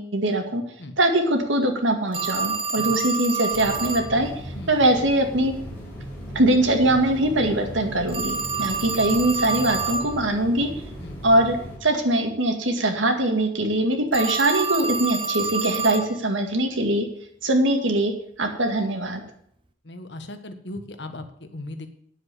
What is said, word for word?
उम्मीदें रखूँ हुँ। ताकि खुद को दुःख ना पहुँचाऊँ। और दूसरी चीज़ जैसे आपने बताई हुँ। मैं वैसे ही अपनी दिनचर्या में भी परिवर्तन करूँगी। मैं आपकी कही हुई सारी बातों को मानूँगी हुँ। और सच में इतनी अच्छी सलाह देने के लिए, मेरी परेशानी को इतनी अच्छे से गहराई से समझने के लिए, सुनने के लिए आपका धन्यवाद। मैं वो आशा करती हूँ कि आप आपकी उम्मीदें